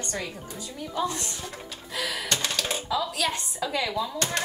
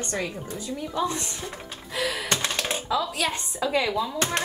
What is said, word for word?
So you can lose your meatballs. Oh, yes. Okay, one more.